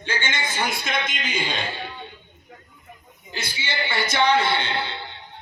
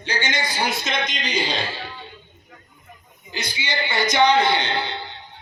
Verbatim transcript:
लेकिन एक संस्कृति भी है, इसकी एक पहचान है।